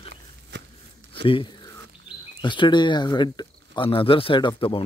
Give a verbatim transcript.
See, yesterday I went on the other side of the mountain.